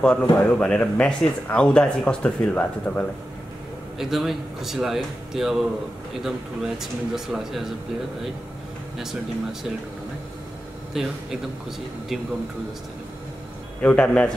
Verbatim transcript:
पर्नुभयो भनेर मेसेज आउँदा चाहिँ कस्तो फिल भएको थियो तपाईलाई? एकदमै खुसी लाग्यो। त्यो अब एकदम ठुलो एचिभमेन्ट जस्तो लाग्छ एज अ प्लेयर है, नेसनल टिममा सेलेक्ट हुनलाई। त्यही हो, एकदम खुसी, ड्रिम कम ट्रु जस्तो। एउटा म्याच